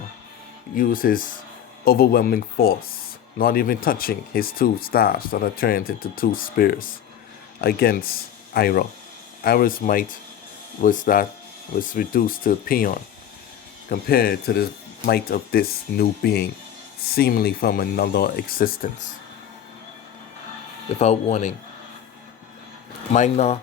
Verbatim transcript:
use his overwhelming force, not even touching his two staffs that are turned into two spears against Iroh. Iroh's might was that was reduced to a peon compared to the might of this new being, seemingly from another existence. Without warning, Ming Na